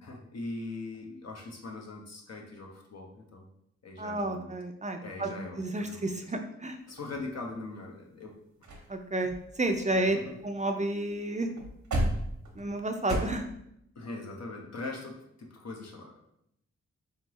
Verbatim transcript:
E aos fins de semana ando de skate e jogo futebol, então aí já é Ah, ok. um Ah, então é, já fazes é outro nível. exercício. Se for radical ainda melhor, eu Ok. Sim, isso já é tipo um hobby mesmo avançado. é, exatamente. De resto, outro tipo de coisas, sei lá,